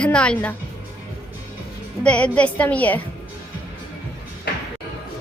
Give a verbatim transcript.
Гнальна. Де, десь там є.